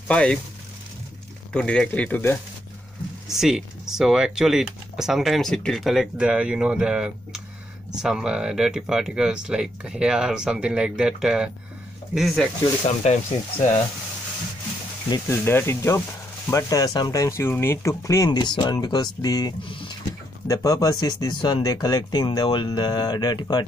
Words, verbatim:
pipe to directly to the sea. So actually sometimes it will collect the you know the some uh, dirty particles like hair or something like that. Uh, this is actually sometimes it's a little dirty job, but uh, sometimes you need to clean this one, because the the purpose is this one, they collecting the all the dirty particles.